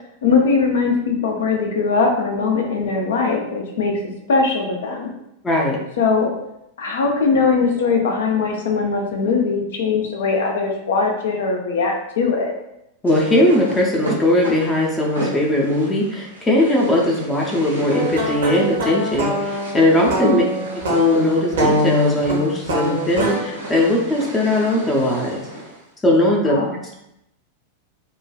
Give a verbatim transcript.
The movie reminds people where they grew up and a moment in their life, which makes it special to them. Right. So how can knowing the story behind why someone loves a movie change the way others watch it or react to it? Well, hearing the personal story behind someone's favorite movie can help others watch it with more empathy and attention. And it also makes people notice details or emotions in the film that wouldn't have stood out otherwise. So knowing the